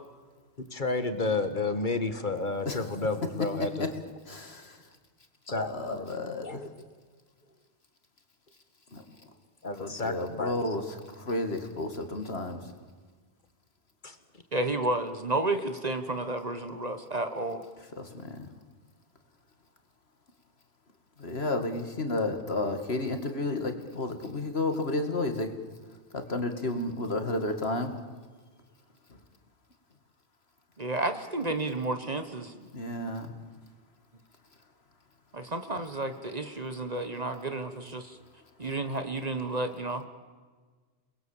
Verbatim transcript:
Traded the the midi for uh, triple doubles, bro. At the sacrifice. At the sacrifice. Bro, crazy explosive sometimes. Yeah, he was. Nobody could stay in front of that version of Russ at all. Trust me. Yeah, like you seen the, the K D interview like what was it, a week ago, a couple of days ago. He's like that Thunder team was ahead of their time. Yeah, I just think they needed more chances. Yeah. Like sometimes, like the issue isn't that you're not good enough. It's just you didn't ha- you didn't let you know